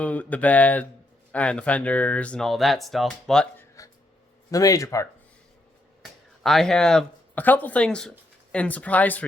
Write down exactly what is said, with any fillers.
the bed and the fenders and all that stuff, but the major part. I have a couple things in surprise for you.